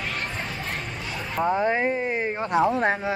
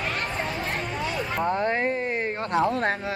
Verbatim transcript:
Ơi, con Thảo nó đang